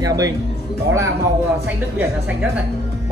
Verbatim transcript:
nhà mình, đó là màu xanh nước biển là xanh nhất này.